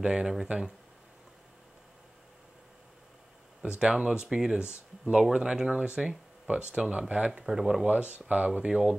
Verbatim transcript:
day and everything. This download speed is lower than I generally see, but still not bad compared to what it was uh, with the old